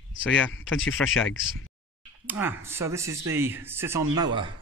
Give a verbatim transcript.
So yeah, plenty of fresh eggs. Ah, so this is the Sit-on mower.